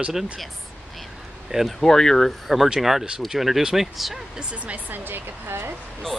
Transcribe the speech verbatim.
President? Yes, I am. And who are your emerging artists? Would you introduce me? Sure. This is my son, Jacob Hood. He's